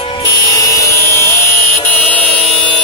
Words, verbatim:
(no speech)